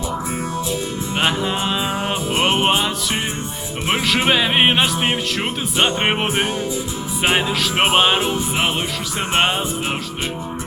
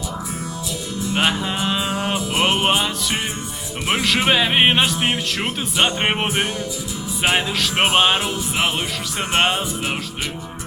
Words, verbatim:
На Волачі ми живем і наш спів чути за три води. Зайдеш до бару, залишишся назавжди.